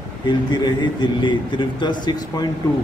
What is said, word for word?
हिलती रही दिल्ली, तीव्रता सिक्स पॉइंट टू।